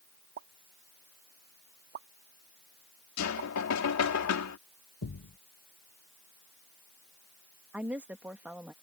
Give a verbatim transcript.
I miss the poor fellow.